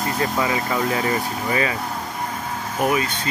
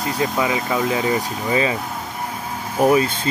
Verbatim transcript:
Y se para el cableario de Siloé. Hoy sí.